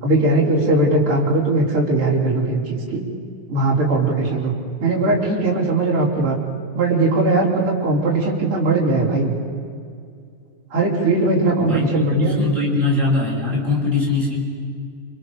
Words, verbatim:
अभी कह रहे हैं कि उससे बेटर काम करो, तुम एक साल तैयारी कर लो किसी चीज की, वहां पे कंपटीशन दो। मैंने बोला ठीक है मैं समझ रहा हूँ आपकी बात, बट देखो ना यार मतलब कंपटीशन कितना बढ़ गया है भाई, हर एक फील्ड में इतना भाई कंपटीशन बढ़ गया है। कंपटीशन तो इतना ज्यादा है यार, कंपटीशन इसी